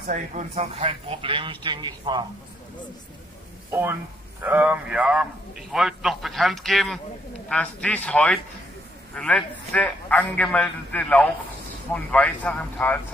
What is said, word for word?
Seit uns noch kein Problem, ich denke ich war. Und ähm, ja, ich wollte noch bekannt geben, dass dies heute der letzte angemeldete Lauf von Weissach im Tal